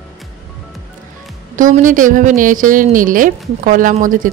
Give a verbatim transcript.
দু মিনিট এইভাবে নেড়েচেড়ে নিলে কলার মধ্যে